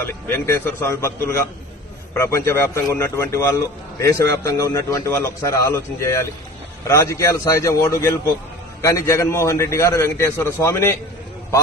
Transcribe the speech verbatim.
వెంకటేశ్వర స్వామి భక్తులుగా ప్రపంచవ్యాప్తంగా ఉన్నటువంటి వాళ్ళు, దేశవ్యాప్తంగా ఉన్నటువంటి వాళ్ళు ఒకసారి ఆలోచన చేయాలి. రాజకీయాలు సహజం, ఓడు గెలుపు. కానీ జగన్మోహన్ రెడ్డి గారు వెంకటేశ్వర స్వామిని